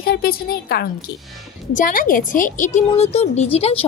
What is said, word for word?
লেখার পেছনের কারণ কি? জানা গেছে এটি মূলত ডিজিটাল